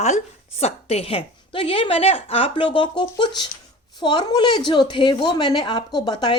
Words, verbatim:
डाल सकते हैं। तो ये मैंने आप लोगों को कुछ फॉर्मूले जो थे वो मैंने आपको बताए